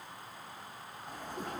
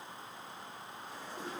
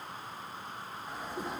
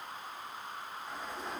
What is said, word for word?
(no speech)